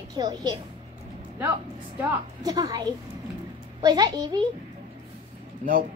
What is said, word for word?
kill you. No, stop. Die. Wait, is that Evie? Nope.